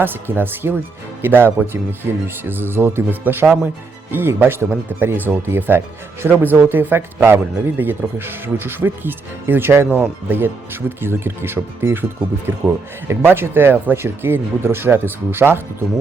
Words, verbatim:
раз, який нас хілить, кидаю потім хілюсь з золотими сплешами, і як бачите, у мене тепер є золотий ефект. Що робить золотий ефект? Правильно, він дає трохи швидшу швидкість і, звичайно, дає швидкість до кірки, щоб ти швидко бив кіркою. Як бачите, Флетчер Кейн буде розширяти свою шахту, тому